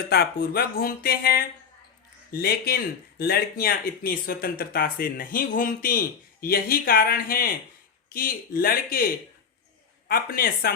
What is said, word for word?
स्वतंत्रतापूर्वक घूमते हैं, लेकिन लड़कियां इतनी स्वतंत्रता से नहीं घूमती। यही कारण है कि लड़के अपने